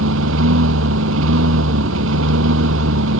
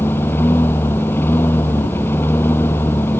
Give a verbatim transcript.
(no speech)